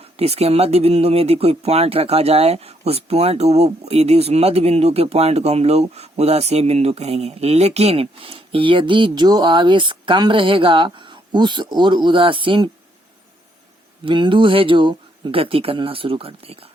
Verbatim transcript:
तो इसके मध्य बिंदु में यदि कोई पॉइंट रखा जाए, उस पॉइंट वो यदि उस मध्य बिंदु के पॉइंट को हम लोग उदासीन बिंदु कहेंगे। लेकिन यदि जो आवेश कम रहेगा उस और उदासीन बिंदु है जो गति करना शुरू कर देगा।